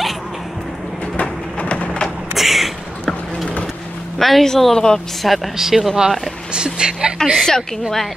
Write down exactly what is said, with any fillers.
Maddie's a little upset that she lost. I'm soaking wet.